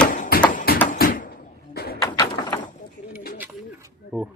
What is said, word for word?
Oh.